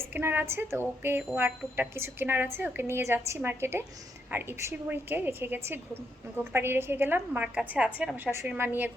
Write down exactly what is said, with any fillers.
কেনার আছে, তো ওকে ও আর টুকটাক কিছু কেনার আছে, ওকে নিয়ে যাচ্ছি মার্কেটে। আর ইপসি বুড়িকে রেখে গেছি, ঘুম ঘুম পাড়িয়ে রেখে গেলাম, মার কাছে আছেন, আমার শাশুড়ি মা নিয়ে